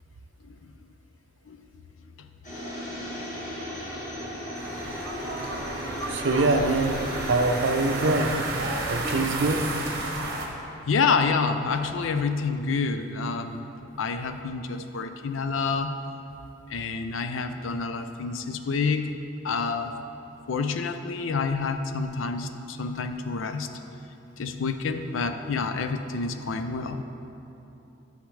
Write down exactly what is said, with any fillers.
So yeah, man, how how are you doing? Everything's good. Yeah, yeah, actually everything good. Um, I have been just working a lot and I have done a lot of things this week. Uh, fortunately, I had sometimes some time to rest this weekend, but yeah, everything is going well.